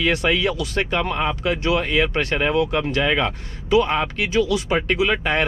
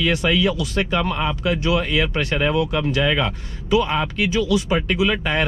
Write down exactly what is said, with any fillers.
ये सही है, उससे कम आपका जो एयर प्रेशर है वो कम जाएगा, तो आपकी जो उस पर्टिकुलर टायर